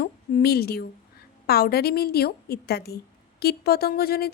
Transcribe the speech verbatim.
Mildew, powdery mildew ইত্যাদি। কীটপতঙ্গজনিত